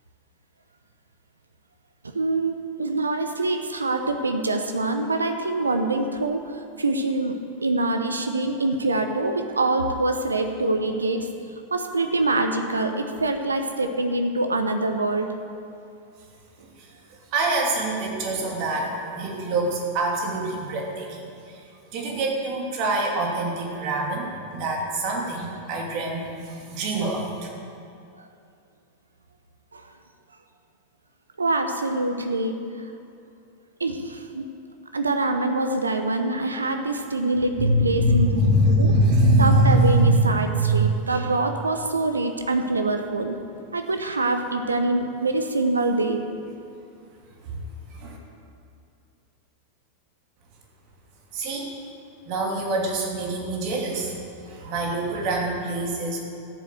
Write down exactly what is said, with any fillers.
Hmm, honestly, it's hard to pick just one, but I think wandering through Fushim Inari Shrim in Kyoto with all those red torii gates was pretty magical. It felt like stepping into another world. I have seen pictures of that. It looks absolutely breathtaking. Did you get to try authentic ramen? That's something I dream dream about. Oh, absolutely. It, the ramen was divine. I had this teeny little place in Mukuru, tucked away in a side street. The broth was so rich and flavorful. I could have eaten very single day. See, now you are just making me jealous. My local ramen place is